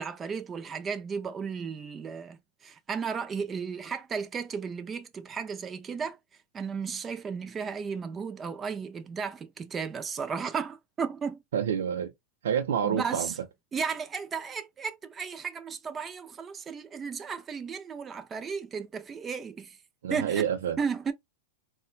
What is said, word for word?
العفاريت والحاجات دي بقول أنا رأيي ال- حتى الكاتب اللي بيكتب حاجة زي كده أنا مش شايفة إن فيها أي مجهود أو أي إبداع في الكتابة الصراحة. ايوه ايوه، حاجات معروفة بس عامة. يعني أنت اك- اكتب أي حاجة مش طبيعية وخلاص، ال- الزقها في الجن والعفاريت، أنت في إيه؟ ده حقيقة فعلا.